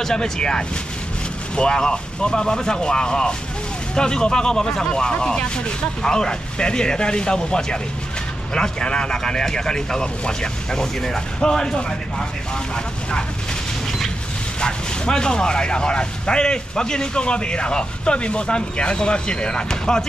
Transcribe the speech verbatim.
啥物钱啊？无啊吼，五百万要差外吼，到底五百块要差外吼。好啦，白米来，等下恁兜无半只嘞。 咱行啦，六干的啊，行到恁兜我无半只，咱讲真的啦。好，你做来，别忙，别忙，来，来，来，莫讲吼来啦，吼来，来咧，我见你讲我卖啦吼，对面无啥物件，咱讲较实的啦，吼。